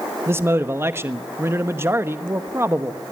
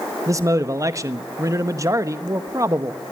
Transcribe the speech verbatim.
This mode of election rendered a majority more probable.